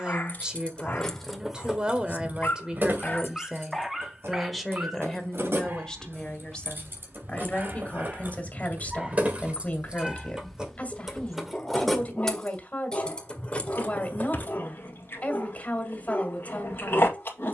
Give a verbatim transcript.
She replied, I know too well what I am like to be hurt by what you say, but I assure you that I have no wish to marry your son. I'd rather be called Princess Cabbage Stalk than Queen Curlicue. As for hanging, she thought it no great hardship, for were it not for me, every cowardly fellow would turn pirate.